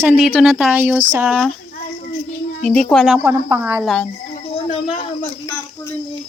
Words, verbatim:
Nandito na tayo sa, hindi ko alam kung anong pangalan.